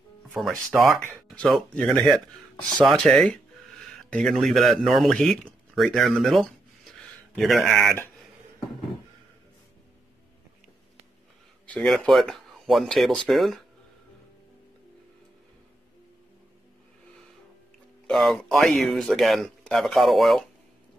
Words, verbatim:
for my stock. So you're going to hit saute, and you're going to leave it at normal heat, right there in the middle. You're going to add, so you're going to put one tablespoon of, I use, again, avocado oil.